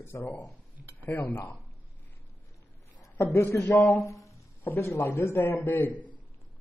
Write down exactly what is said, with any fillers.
at all. Hell no. Nah. Hibiscus, y'all. Hibiscus like this damn big.